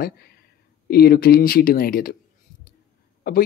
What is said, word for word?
ഈ ഒരു clean sheet നേടിയത്. അപ്പോൾ